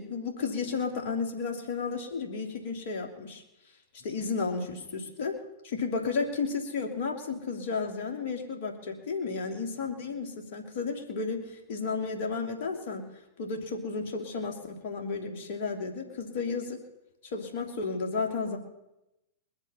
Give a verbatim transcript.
Bu kız geçen hafta annesi biraz fenalaşınca bir iki gün şey yapmış. İşte izin almış üst üste. Çünkü bakacak kimsesi yok. Ne yapsın kızcağız yani? Mecbur bakacak değil mi? Yani insan değil misin sen? Kıza demiş ki böyle izin almaya devam edersen burada çok uzun çalışamazsın falan böyle bir şeyler dedi. Kız da yazık çalışmak zorunda. Zaten